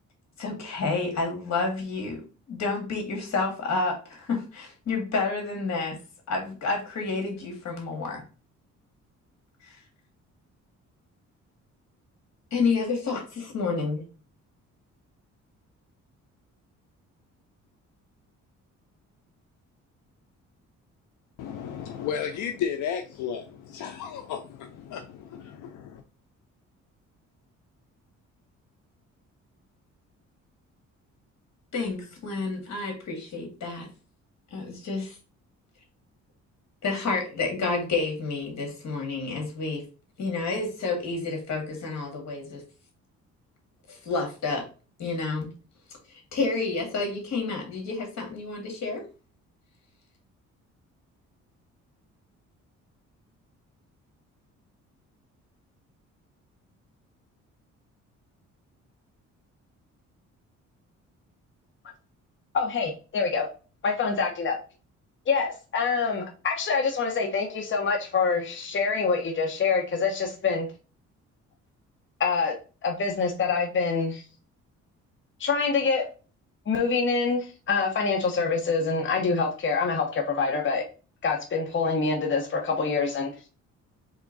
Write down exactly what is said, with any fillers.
It's okay. I love you. Don't beat yourself up. You're better than this. I've, I've created you for more. Any other thoughts this morning? Well, you did excellent. Thanks, Lynn. I appreciate that. It was just the heart that God gave me this morning as we, you know, it's so easy to focus on all the ways we're fluffed up, you know. Terry, I saw you came out. Did you have something you wanted to share? Oh, hey, there we go. My phone's acting up. Yes. Um, actually, I just want to say thank you so much for sharing what you just shared, because it's just been uh, a business that I've been trying to get moving in, uh, financial services, and I do healthcare. I'm a healthcare provider, but God's been pulling me into this for a couple years, and